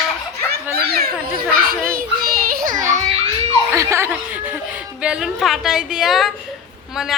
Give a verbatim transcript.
বেলুনটা ফাটে ফেলছে, বেলুন ফাটাই দিয়া মানে